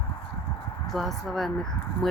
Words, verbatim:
благословенних мирних